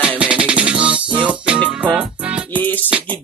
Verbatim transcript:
man, nigga. You don't finna come. Yeah, shit get